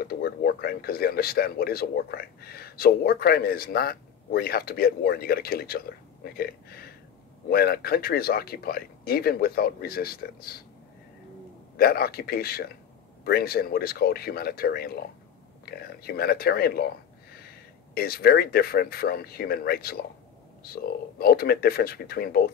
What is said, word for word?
with the word war crime because they understand what is a war crime. So a war crime is not where you have to be at war and you got to kill each other. Okay, when a country is occupied, even without resistance, that occupation brings in what is called humanitarian law. Okay? And humanitarian law is very different from human rights law. So the ultimate difference between both